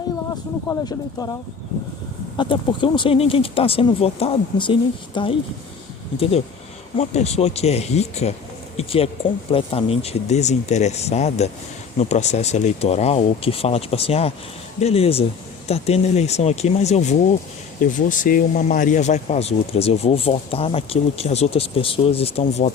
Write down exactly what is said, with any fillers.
Aí laço no colégio eleitoral. Até porque eu não sei nem quem que tá sendo votado, não sei nem quem que tá aí, entendeu? Uma pessoa que é rica e que é completamente desinteressada no processo eleitoral, ou que fala tipo assim, ah, beleza, tá tendo eleição aqui, mas eu vou, eu vou ser uma Maria vai com as outras, eu vou votar naquilo que as outras pessoas estão votando.